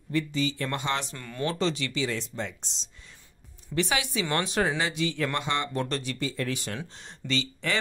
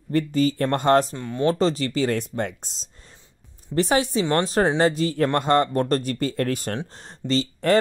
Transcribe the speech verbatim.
with the Yamaha's MotoGP race bikes. Besides the Monster Energy Yamaha MotoGP edition, the Air